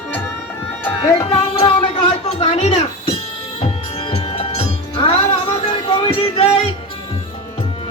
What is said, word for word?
এইটা আমরা অনেকে হয়তো জানি না। আর আমাদের কমিটি যেই